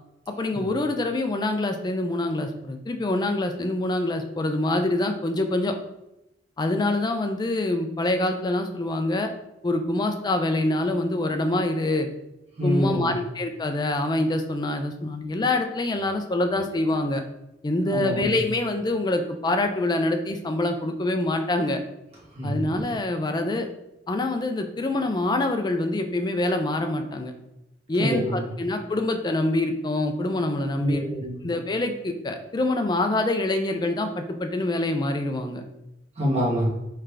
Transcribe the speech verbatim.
அப்ப நீங்க ஒரு ஒரு தடவையும் ஒண்ணாம் கிளாஸ்லேருந்து மூணாம் கிளாஸ் போறது. திருப்பி ஒண்ணாம் கிளாஸ்லேருந்து மூணாம் கிளாஸ் போறது மாதிரி தான் கொஞ்சம் கொஞ்சம். அதனால தான் வந்து பழைய காலத்துலலாம் சொல்லுவாங்க, "ஒரு குமாஸ்தா வேலைனாலும் வந்து ஒரு இடமா இரு. சும்மா ம். மாறிக்கிட்டே இருக்காத. அவன் இத சொன்னான், இத சொன்னான்னு." எல்லா இடத்துலயும் எல்லாரும் சொல்லத்தான் செய்வாங்க. எந்த ஆமா. வேலையுமே வந்து உங்களுக்கு பாராட்டு விழா நடத்தி சம்பளம் குடுக்கவே மாட்டாங்க. அதனால ம். வரது ஆனா வந்து இந்த திருமணம் ஆனவர்கள் வந்து எப்பயுமே வேல மாற மாட்டாங்க. ஏன்னு ஓ! பார்த்தீங்கன்னா, குடும்பத்த நம்பி இருக்கோம். குடும்பம் நம்மள நம்பி இருக்கு. இந்த ம். வேலைக்கு க திருமணம் ஆகாத இளைஞர்கள் தான் பட்டு பட்டுன்னு வேலைய மாறிருவாங்க. ஆமா, ஆமா.